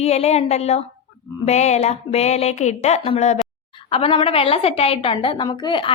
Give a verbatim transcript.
ഈ ഇലയുണ്ടല്ലോ, ബേ ഇല, ബേ ഇലയൊക്കെ ഇട്ട് നമ്മൾ അപ്പം നമ്മുടെ വെള്ളം സെറ്റായിട്ടുണ്ട്. നമുക്ക്